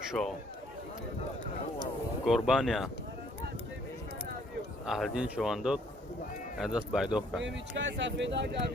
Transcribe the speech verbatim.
شو قربانيا أهدين شواندوت هذا سبايدوكا